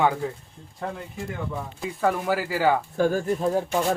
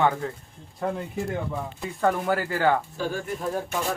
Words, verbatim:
मार दे। इच्छा नहीं रे बाबा, तीस साल उम्र है तेरा, सैंतीस हजार पगार